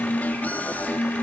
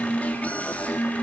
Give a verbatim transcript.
(no speech)